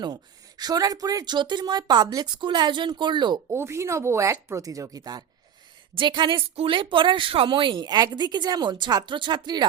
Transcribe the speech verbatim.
সোনারপুরের জ্যোতির্ময় public school আয়োজন করল অভিনব এক প্রতিযোগিতার, যেখানে স্কুলে পড়ার সময়ই একদিকে যেমন ছাত্রছাত্রীরা